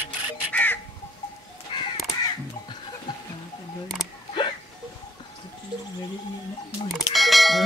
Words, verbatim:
Jadi